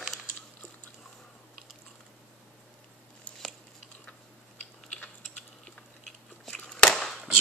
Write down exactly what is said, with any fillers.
(no speech)